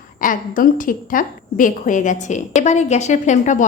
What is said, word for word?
একদম ঠিকঠাক বেক হয়ে গেছে। এবারে গ্যাসের ফ্লেমটা